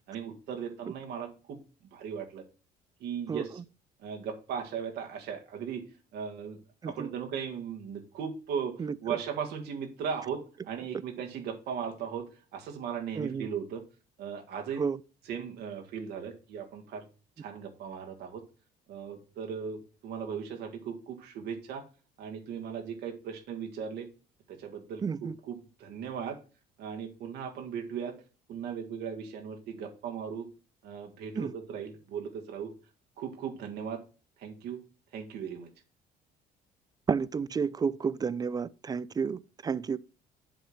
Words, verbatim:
आणि उत्तर देतानाही मला खूप भारी वाटलं, की हो, येस हो. अ, गप्पा अशाव्यात अशा. अगदी अ, हं, आपण हं. जणू काही अं, खूप मित्र. वर्षापासूनची मित्र आहोत आणि एकमेकांशी गप्पा मारत आहोत, असंच मला हं, नेहमी हं. फील होतं. अ, आजही हो. सेम अ, फील झालं, की आपण फार हं. छान गप्पा मारत आहोत. अ, तर अ, तुम्हाला भविष्यासाठी खूप-खूप शुभेच्छा आणि तुम्ही मला जे काही प्रश्न विचारले त्याच्याबद्दल हं, हं. खूप-खूप धन्यवाद आणि पुन्हा आपण भेटूयात. पुन्हा वेगवेगळ्या विषयांवरती गप्पा मारू. अ, भेट हं. होतच राहील, बोलतच राहू. खूप-खूप धन्यवाद. Thank you. Thank you very much. आणि तुमचे खूप-खूप धन्यवाद. Thank you. Thank you.